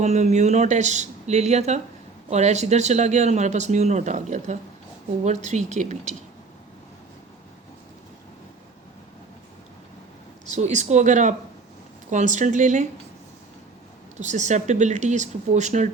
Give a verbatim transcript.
हमें mu naught H ले लिया था और एच इधर चला गया और हमारे पास म्यू नॉट आ गया था ओवर थ्री के बी टी। सो इसको अगर आप कांस्टेंट ले लें तो ससेप्टिबिलिटी इज़ प्रोपोर्शनल